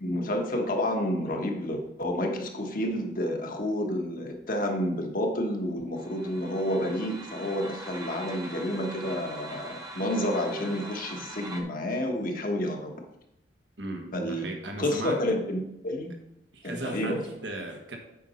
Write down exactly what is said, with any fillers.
مسلسل طبعًا رهيب اللي هو مايكل سكوفيلد أخوه ال اتّهَم بالباطل والمفروض إن هو بريء، فهو دخّل عمل جريمة كده منظر علشان يخُش السجن معاه ويحاول يهرّبه. إمم، ده حقيقي. أنا فالقصة سمعت كانت بالنسبة لي كذا أيوه. حد ك